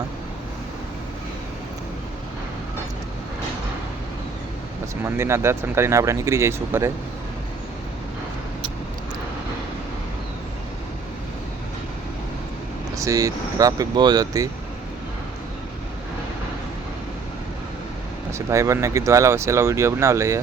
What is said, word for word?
પછી મંદિરના દર્શન કરીને આપણે નીકળી જઈશું ઘરે. પછી ટ્રાફિક બહુ જ હતી. પછી ભાઈબંધને કીધું હાલો છેલ્લો વિડીયો બનાવી લઈએ.